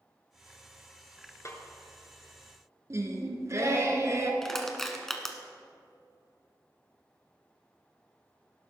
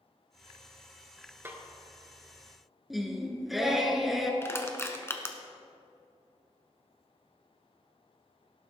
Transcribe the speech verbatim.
Y, tres.